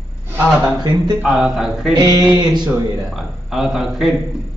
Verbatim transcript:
A la tangente. A la tangente. Eso era. Vale. A la tangente.